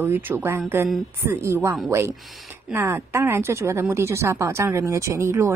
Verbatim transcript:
由于主观跟恣意妄为。那当然最主要的目的就是要保障人民的权利落